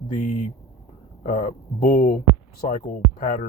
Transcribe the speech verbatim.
the uh, bull cycle pattern